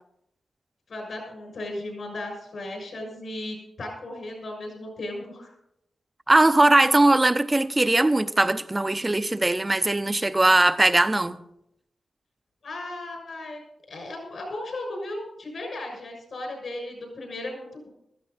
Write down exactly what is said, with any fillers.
pra dar conta de mandar as flechas e tá correndo ao mesmo tempo. Ah, Horizon eu lembro que ele queria muito, tava tipo na wishlist dele, mas ele não chegou a pegar, não. Ah, é, é um é um bom jogo, viu? De verdade. A história dele do primeiro é muito bom.